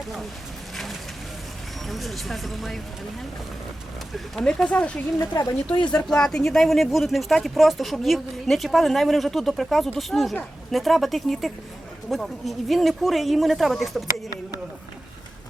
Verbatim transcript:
Я можу читати, бо маю Ангеліка. А ми казали, що їм не треба ні тої зарплати, ні дай вони будуть не в штаті, просто щоб їх не чіпали, най вони вже тут до приказу дослужать. Не треба тих, ні тих, бо він не курить і йому не треба тих сто п'ятдесят гривень.